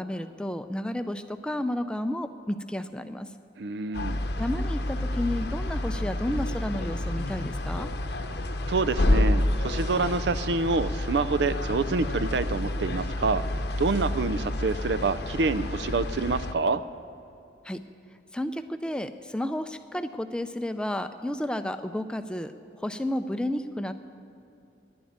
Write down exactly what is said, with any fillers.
食べると流れ星とか天の川も見つけやすくなります。うーん。山に行った時にどんな星やどんな空の様子を見たいですか？そうですね。星空の写真をスマホで上手に撮りたいと思っていますが、どんな風に撮影すれば綺麗に星が映りますか？はい。三脚でスマホをしっかり固定すれば夜空が動かず星もブレにくくなっ